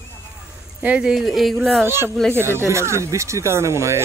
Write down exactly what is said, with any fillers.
এই যে এইগুলা সবগুলা কেটে দিলাম বৃষ্টির কারণে মনে হয়